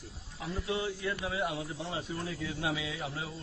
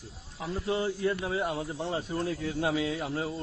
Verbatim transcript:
আমরা তো ইয়ের নামে আমাদের বাংলাদেশের অনেকের নামে আমরা